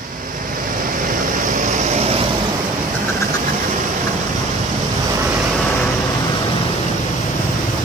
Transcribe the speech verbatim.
(no speech)